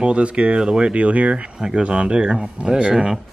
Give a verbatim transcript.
pull this guy out of the weight deal here. That goes on there. There. So.